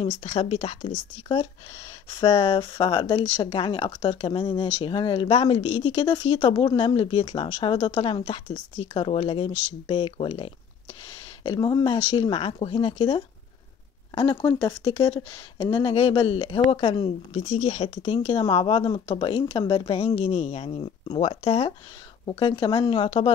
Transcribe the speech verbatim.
مستخبي تحت الستيكر، ف... فده اللي شجعني اكتر كمان ان انا اشيل. انا اللي بعمل بايدي كده في طابور نمل بيطلع، مش عارفه ده طالع من تحت الستيكر ولا جاي من الشباك ولا ايه. المهم هشيل معاكم هنا كده. انا كنت افتكر ان انا جايبه، هو كان بتيجي حتتين كده مع بعض من الطبقين، كان باربعين جنيه يعني وقتها، وكان كمان يعتبر